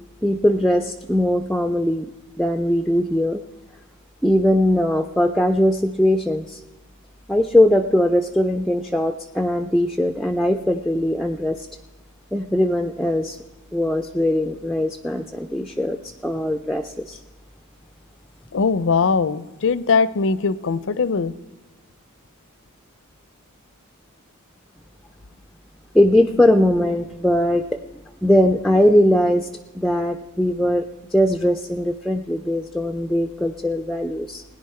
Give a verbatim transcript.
People dressed more formally than we do here, even uh, for casual situations. I showed up to a restaurant in shorts and t-shirt and I felt really undressed. Everyone else was wearing nice pants and t-shirts or dresses. Oh wow, did that make you comfortable? It did for a moment, but then I realized that we were just dressing differently based on the cultural values.